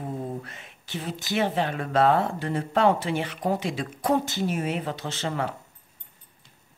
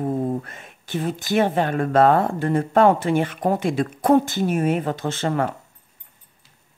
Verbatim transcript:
vous, qui vous tire vers le bas, de ne pas en tenir compte et de continuer votre chemin.